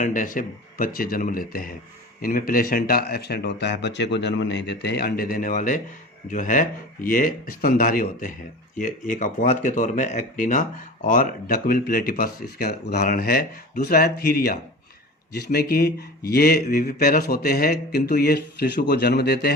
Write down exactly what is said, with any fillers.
अंडे से बच्चे जन्म लेते हैं। इनमें प्लेसेंटा एब्सेंट होता है, बच्चे को जन्म नहीं देते हैं। अंडे देने वाले जो है ये स्तनधारी होते हैं। ये एक अपवाद के तौर में एक्टिना और डकविल प्लेटिपस इसका उदाहरण है। दूसरा है थीरिया, जिसमें कि ये विविपेरस होते हैं किंतु ये शिशु को जन्म देते हैं।